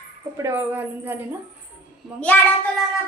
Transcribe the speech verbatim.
कपडे वाळून झाले ना, मग